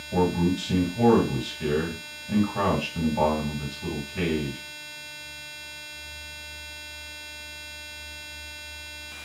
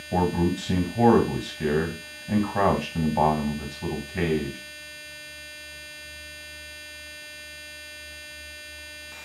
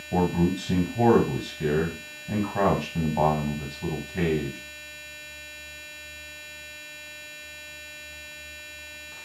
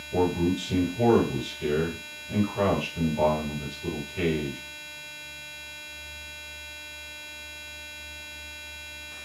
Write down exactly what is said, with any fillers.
Poor brute seemed horribly scared and crouched in the bottom of its little cage.